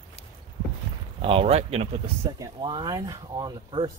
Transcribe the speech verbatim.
All right, gonna put the second line on the first